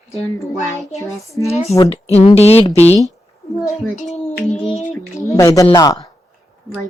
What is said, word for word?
Then righteousness would indeed be would indeed be by the law. By